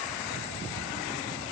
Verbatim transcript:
(no speech)